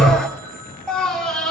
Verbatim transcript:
(no speech)